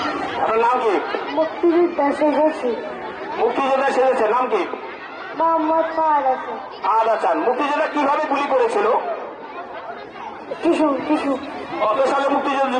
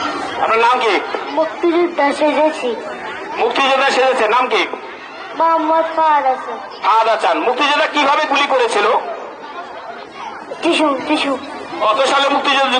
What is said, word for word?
আপনার নাম কি? মুক্তিযোদ্ধা সেজেছি। মুক্তিযোদ্ধা সেজেছে, নাম কি? মোহাম্মদ ফাহাদ হাসান। ফাহাদ হাসান। মুক্তিযোদ্ধা কিভাবে গুলি করেছিল? Tissue tissue. কত সালে মুক্তিযুদ্ধ